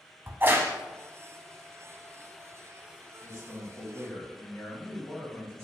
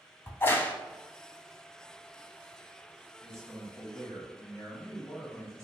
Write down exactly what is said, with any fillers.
It's going to pull bigger. And you're really one of them.